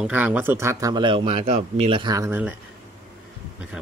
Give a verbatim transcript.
ของทางวัดสุทัศน์ทำอะไรออกมาก็มีราคาทั้งนั้นแหละนะครับ